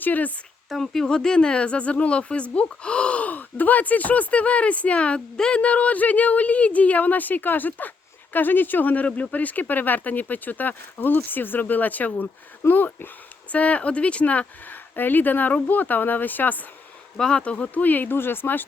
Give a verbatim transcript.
Через там півгодини зазирнула в Фейсбук. двадцять шосте вересня, день народження у Лідії. Вона ще й каже, та, каже, нічого не роблю, пиріжки перевертані печу, та голубців зробила чавун. Ну, це одвічна Лідина робота, вона весь час багато готує і дуже смачно.